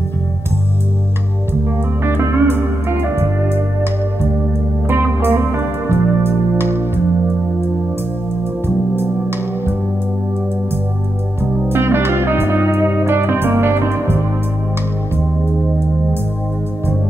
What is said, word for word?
(no speech)